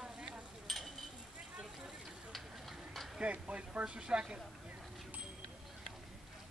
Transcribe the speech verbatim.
Okay, played first or second.